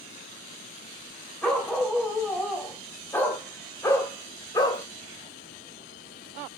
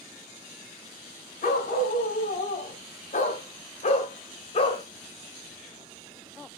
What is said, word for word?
(no speech)